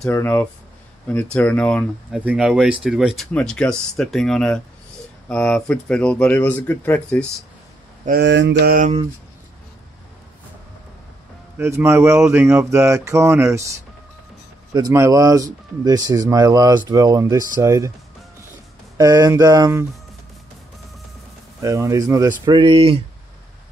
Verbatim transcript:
turn off, when you turn on. I think I wasted way too much gas stepping on a uh, foot pedal, but it was a good practice. And um, that's my welding of the corners. That's my last, this is my last weld on this side. And um, that one is not as pretty.